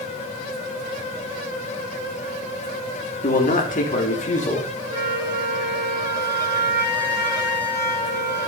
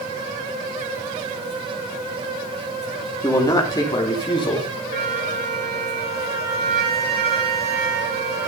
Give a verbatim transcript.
You will not take my refusal.